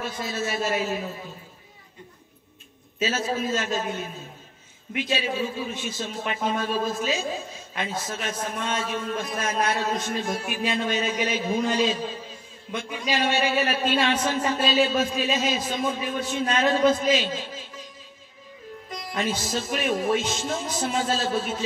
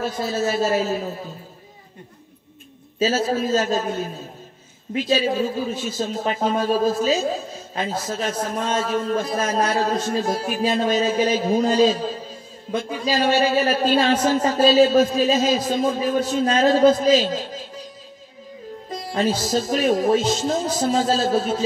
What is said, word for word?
बसायला जागा राहिली नव्हती, त्यालाच कोणी जागा दिली नाही. बिचारे भृगु ऋषी पाठीमागे बसले आणि सगळा समाज येऊन बसला. नारद ऋषीने भक्ती ज्ञान वैराग्याला घेऊन आले. भक्ती ज्ञान वैराग्याला तीन आसन टाकलेले बसलेले आहे. समोर देवर्षी नारद बसले आणि सगळे वैष्णव समाजाला बघितले.